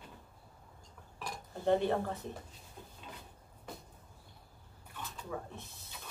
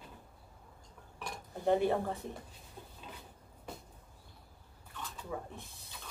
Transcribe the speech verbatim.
Madali ang kasi. Rice.